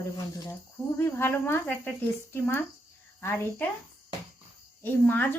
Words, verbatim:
বন্ধুরা খুবই ভালো মাছ, একটা টেস্টি মাছ। আর এটা এই মাছ